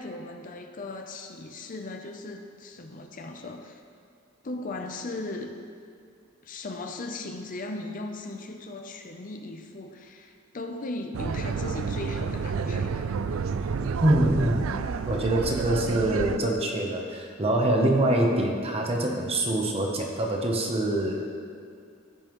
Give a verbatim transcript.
我们的一个启示呢，就是怎么讲说，不管是什么事情，只要你用心去做，全力以赴，都会有他自己最好的部分。我觉得这个是正确的。然后还有另外一点，他在这本书所讲到的就是